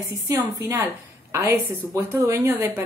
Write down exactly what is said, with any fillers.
decisión final a ese supuesto dueño de